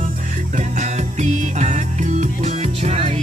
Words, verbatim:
Tetapi aku percaya